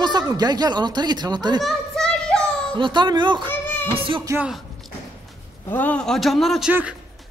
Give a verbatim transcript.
Olsak mı? Gel gel anahtarı getir anahtarı. Anahtar yok. Anahtar mı yok? Evet. Nasıl yok ya? Aa, aa camlar açık.